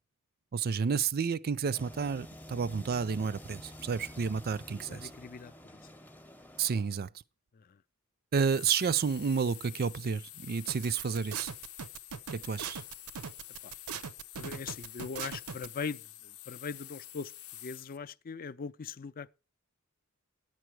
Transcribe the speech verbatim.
Ou seja, nesse dia quem quisesse matar estava à vontade e não era preso, percebes? Podia matar quem Não quisesse. havia criminal por isso. Sim, exato. Aham. Ah, se chegasse um, um maluco aqui ao poder e decidisse fazer isso, o que é que tu achas? Epá, é assim, eu acho que para bem, de- para bem de nós todos portugueses, eu acho que é bom que isso nunca